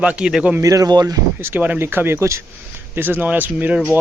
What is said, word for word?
बाकी देखो mirror wall, इसके बारे में लिखा भी है कुछ, this is known as mirror wall.